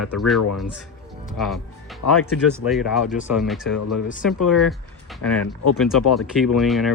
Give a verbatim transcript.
at the rear ones. Um, I like to just lay it out just so it makes it a little bit simpler, and then opens up all the cabling and everything.